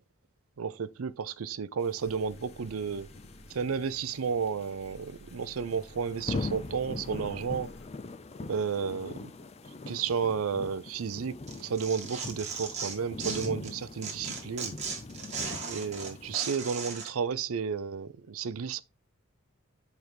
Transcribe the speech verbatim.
On n'en fait plus parce que c'est quand même, ça demande beaucoup de. C'est un investissement. Euh, non seulement faut investir son temps, son argent, euh, question euh, physique, ça demande beaucoup d'efforts quand même, ça demande une certaine discipline. Et tu sais, dans le monde du travail, c'est euh, c'est glissant.